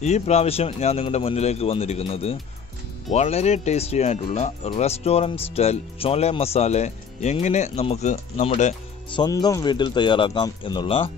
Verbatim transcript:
ഈ പ്രാവശ്യം ഞാൻ നിങ്ങളുടെ മുന്നിലേക്ക് വന്നിരിക്കുന്നത് വളരെ ടേസ്റ്റി ആയിട്ടുള്ള റെസ്റ്റോറൻറ്റ് സ്റ്റൈൽ ചോലെ മസാല എങ്ങനെ നമുക്ക് നമ്മുടെ സ്വന്തം വീട്ടിൽ തയ്യാറാക്കാം എന്നുള്ള